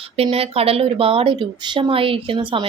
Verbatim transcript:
പിന്നെ കടൽ ഒരുപാട് രൂക്ഷമായിരിക്കുന്ന സമയം